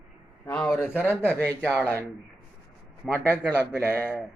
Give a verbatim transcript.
நான் ஒரு சிறந்த பேச்சாளன். மட்டக்களப்பில்